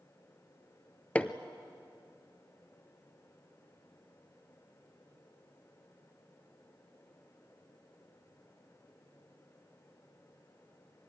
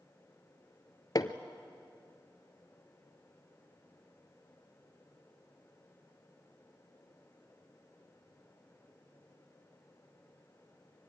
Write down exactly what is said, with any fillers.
(no speech)